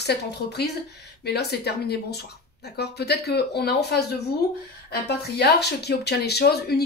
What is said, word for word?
cette entreprise, mais là c'est terminé, bonsoir. D'accord? Peut-être qu'on a en face de vous un patriarche qui obtient les choses uniquement